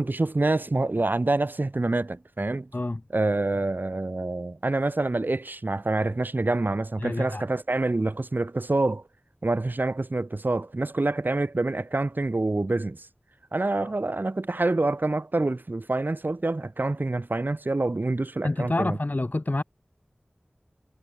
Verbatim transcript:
تشوف ناس م- عندها نفس اهتماماتك، فاهم؟ اه. آه انا مثلا ما لقيتش، مع فما عرفناش نجمع مثلا. يا وكان في ناس جدع. كانت عايزة تعمل قسم الاقتصاد وما عرفناش نعمل قسم الاقتصاد. الناس كلها كانت عملت ما بين اكاونتنج وبزنس. انا خلاص انا كنت حابب الارقام اكتر والفاينانس، قلت يلا اكاونتنج اند فاينانس، يلا وندوس في انت الاكاونتنج. تعرف انا لو كنت معاك